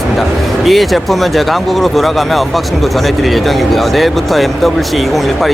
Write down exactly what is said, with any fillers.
이 제품은 제가 한국으로 돌아가면 언박싱도 전해드릴 예정이고요. 내일부터 엠더블유씨 이공일팔